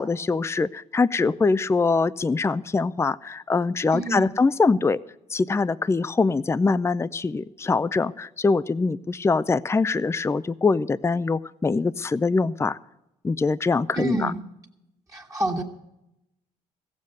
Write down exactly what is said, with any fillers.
的修饰，它只会说锦上添花，呃，只要大的嗯。方向对，其他的可以后面再慢慢地去调整。所以我觉得你不需要在开始的时候就过于地担忧每一个词的用法儿，你觉得这样可以吗？嗯，好的。